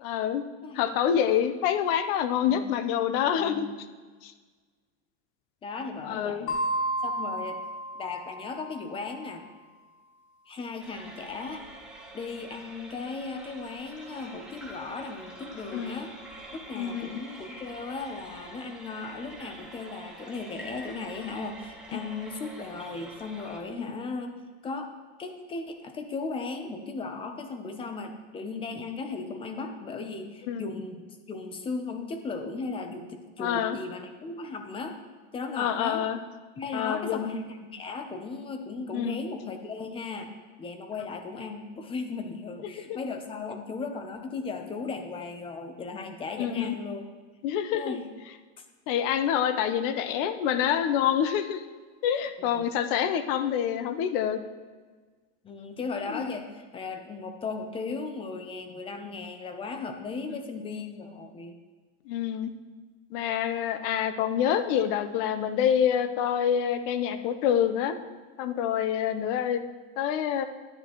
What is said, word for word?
Ờ, hợp khẩu vị, thấy cái quán đó là ngon nhất mặc dù nó Đó, thì bởi ừ. vậy. Xong rồi bà bà nhớ có cái vụ án nè, hai thằng chả đi ăn cái cái quán ờ, hủ tiếu gõ đằng trước đường á, Ừm, lúc nào ừm. cũng cũng kêu á là nó ăn ngon, lúc nào cũng kêu là chỗ này rẻ, chỗ này hả ăn suốt đời, xong rồi hả có cái cái cái chú bán hủ tiếu gõ, cái xong bữa sau mà tự nhiên đang ăn cái thì cũng ăn bắp, bởi vì Ừm. dùng dùng xương không chất lượng hay là dùng thịt chuột Ờ. gì mà nó cũng có hầm á cho nó Ờ, ngọt ờ, đó, ờ. cái đó Ờ, cái xong hai dùng thằng chả cũng cũng cũng rén Ừm. một thời gian ha, vậy mà quay lại cũng ăn cũng ăn bình thường. Mấy đợt sau ông chú đó còn nói chứ giờ chú đàng hoàng rồi, vậy là hai thằng chả vẫn Ừm. ăn luôn. Ai, Thì ăn thôi tại vì nó rẻ mà nó ngon còn ừ. sạch sẽ hay không thì không biết được. Ừ, chứ hồi đó giờ à, một tô hủ tiếu mười ngàn mười lăm ngàn là quá hợp lý với sinh viên rồi. Ừm. Mà à còn nhớ nhiều đợt là mình đi ờ, coi ờ, ca nhạc của trường á, xong rồi ờ, nữa tới ờ,